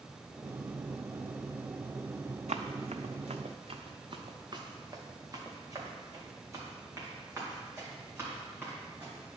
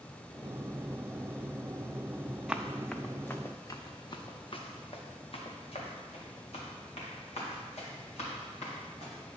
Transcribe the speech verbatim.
(no speech)